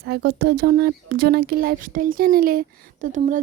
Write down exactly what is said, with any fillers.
স্বাগত জোনাকি লাইফস্টাইল চ্যানেলে। তো তোমরা